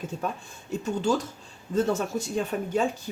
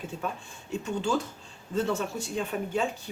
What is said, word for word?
inquiétez pas. Et pour d'autres, vous êtes dans un quotidien familial qui